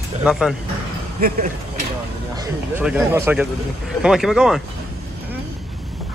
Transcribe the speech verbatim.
Nothing. Should I get? No, should I get? Come on, can we go on?